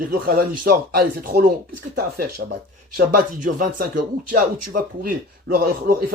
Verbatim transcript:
et que le Khazan il sort, allez, c'est trop long. Qu'est-ce que tu as à faire, Shabbat? Shabbat, il dure vingt-cinq heures. Où tu, où tu vas courir? Le, le,